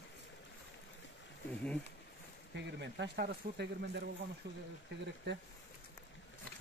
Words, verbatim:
Тегирмен таштары суу тегирмендер болгон ушул тегеректе.